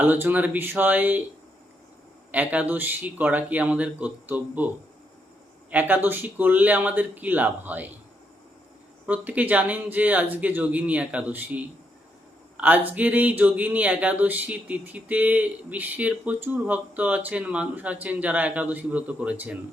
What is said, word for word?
আলোচনার বিষয় একাদশী করা কি আমাদের কর্তব্য? একাদশী করলে আমাদের কি লাভ হয়? প্রত্যেকে জানেন যে আজকে যোগিনী একাদশী। আজকের এই যোগিনী একাদশী তিথিতে বিশ্বের প্রচুর ভক্ত আছেন, মানুষ আছেন যারা একাদশী ব্রত করেছেন।